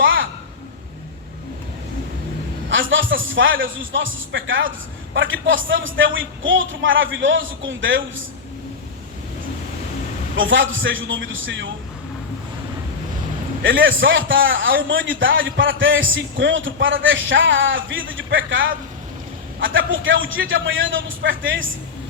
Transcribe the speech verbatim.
as nossas falhas, os nossos pecados, para que possamos ter um encontro maravilhoso com Deus. Louvado seja o nome do Senhor. Ele exorta a humanidade para ter esse encontro, para deixar a vida de pecado, até porque o dia de amanhã não nos pertence.